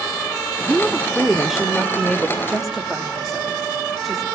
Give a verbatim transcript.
You are the fool I should not be able to justify myself. Just